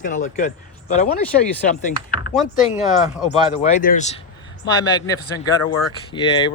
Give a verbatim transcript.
gonna look good. But I want to show you something. One thing, uh, oh, by the way, there's my magnificent gutter work. Yay.